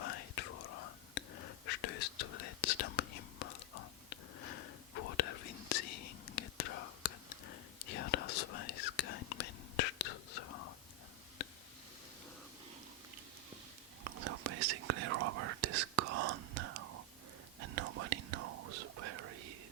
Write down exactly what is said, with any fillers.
weit voran, stößt zuletzt am Himmel an, wo der Wind sie hingetragen, ja, das weiß kein Mensch zu sagen. So basically Robert is gone now, and nobody knows where he